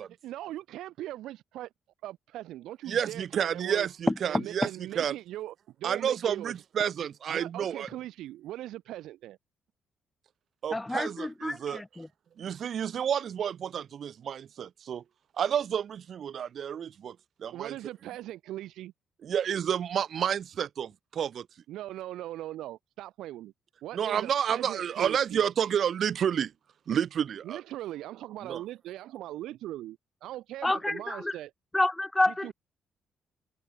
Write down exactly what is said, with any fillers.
No, you can't be a rich pe- uh, peasant. Don't you? Yes, you can. Yes, you can. Yes, you can. Your, I know some rich peasants. I what, know. Okay, Kalichi, what is a peasant then? A, a peasant is a. You see, you see, what is more important to me is mindset. So I know some rich people that they're rich, but they're what is a peasant, Kalichi? Yeah, it's the m- mindset of poverty. No, no, no, no, no. Stop playing with me. What no, I'm not. I'm not. Unless you're talking about literally, literally. Literally, I'm talking about no. a literally. I'm talking about literally. I don't care okay, about the mindset. So look up